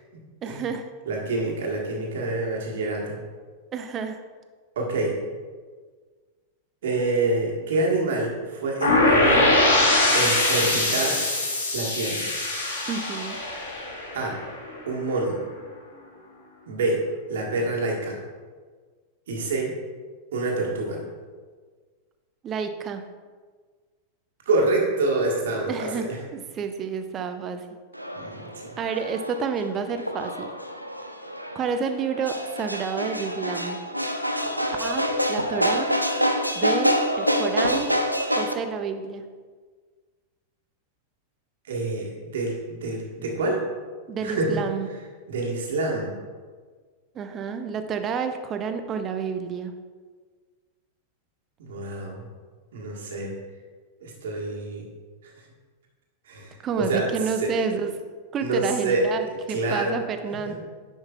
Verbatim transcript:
La química, la química de bachillerato. Ok. Eh, ¿qué animal fue el primero en orbitar la Tierra? Ujú. A. Un mono. B. La perra laica. Y C. Una tortuga. Laica. Correcto, está muy fácil. Sí, sí, estaba fácil. Sí. A ver, esto también va a ser fácil. ¿Cuál es el libro sagrado del Islam? A. La Torá. B. El Corán. O C. La Biblia. Eh, ¿de, de, ¿De cuál? Del Islam. Del Islam. Ajá. La Torá, el Corán o la Biblia. Wow, no sé. Estoy. ¿Cómo o sea, sé que no sé? sé? Eso es cultura no general. Sé, ¿Qué claro. pasa, Fernando?